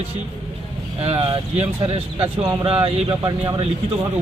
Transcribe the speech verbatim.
GM স্যারের কাছেও আমরা এই ব্যাপার নিয়ে আমরা লিখিতভাবে